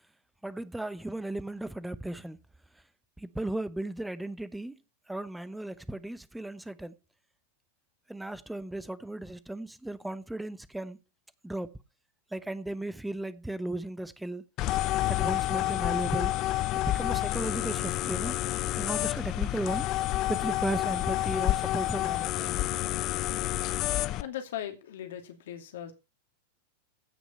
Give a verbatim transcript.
but with the human element of adaptation. People who have built their identity around manual expertise feel uncertain. When asked to embrace automated systems, their confidence can drop. Like, and they may feel like they're losing the skill that once made them valuable. It becomes a psychological shift, you know, and not just a technical one, which requires empathy or support from others. And that's why leadership plays a